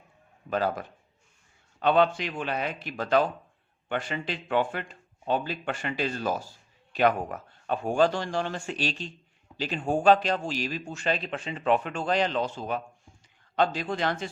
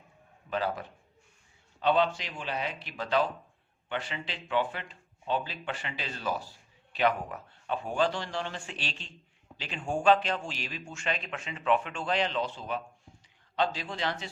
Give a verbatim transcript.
बराबर। अब आपसे ये बोला है कि बताओ percentage profit oblique percentage loss क्या होगा। अब होगा तो इन दोनों में से एक ही, लेकिन होगा क्या वो ये भी पूछ रहा है कि परसेंट प्रॉफिट होगा या लॉस होगा। अब देखो ध्यान से,